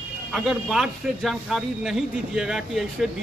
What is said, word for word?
अगर बाद से जानकारी नहीं दीजिएगा कि ऐसे